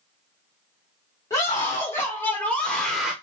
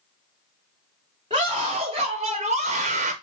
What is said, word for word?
Oh, God!